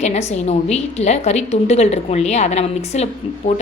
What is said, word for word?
என்ன செய்யணும், வீட்டில் கறி துண்டுகள் இருக்கும் இல்லையா, அதை நம்ம மிக்சியில் போட்டு